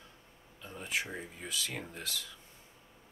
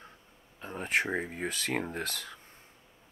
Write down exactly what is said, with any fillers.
I'm not sure if you've seen this